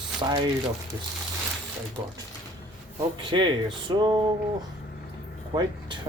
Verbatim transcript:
side of this tripod. Okay, so quite